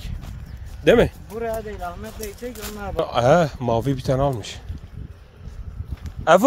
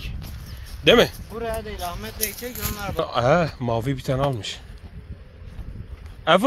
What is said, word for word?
Değil mi? Buraya değil, Ahmet Bey çek onlar bak. He, mavi bir tane almış.